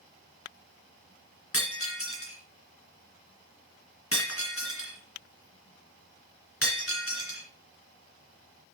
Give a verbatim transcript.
(no speech)